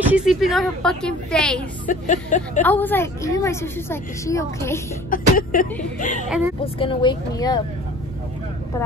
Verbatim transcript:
She's sleeping on her fucking face. I was like, even my sister's like, is she okay? And then it was gonna wake me up.